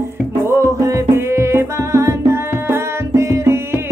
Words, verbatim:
मोह